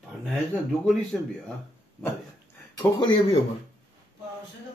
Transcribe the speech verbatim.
Ne znam, dugo nisam bio, a? Koliko nije bio, mor?